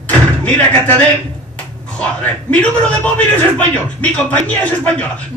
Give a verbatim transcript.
Mira que te den... Joder, mi número de móvil es español, mi compañía es española.